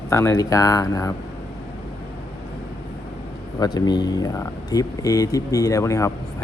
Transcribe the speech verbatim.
ตั้งนาฬิกานะครับก็จะมีทิป A ทิป B อะไรพวกนี้ครับไฟ